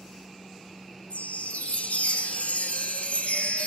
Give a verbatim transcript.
(no speech)